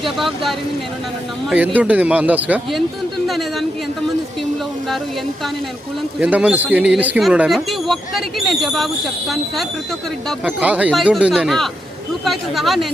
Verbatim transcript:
జవాబుదారిని నేను, నన్ను నమ్మండి. ఎంత ఉంటుంది మా అందాజుగా ఎంత ఉంటుంది అనే దానికి ఎంతమంది స్కీమ్ లో ఉన్నారు ఎంత అని నేను కూలంకు ఎంతమంది స్కీమ్లు ఉన్నాయి ప్రతి ఒక్కరికి నేను జవాబు చెప్తాను సార్. ప్రతి ఒక్కరి డబ్బు రూపాయితో సహా నేను